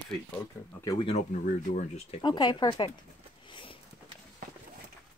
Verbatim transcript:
feet. Okay. Okay, we can open the rear door and just take a look. Okay, perfect.